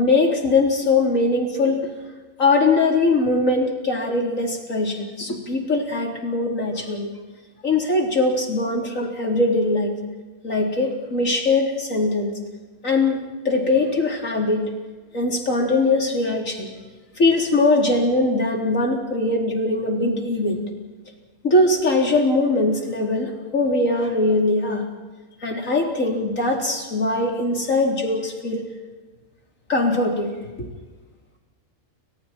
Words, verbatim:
makes them so meaningful. Ordinary movement carry less pressure, so people act more naturally. Inside jokes born from everyday life, like a misheard sentence, and repetitive habit and spontaneous reaction, feels more genuine than one created during a big event. Those casual movements level who we are really are. And I think that's why inside jokes feel comforting.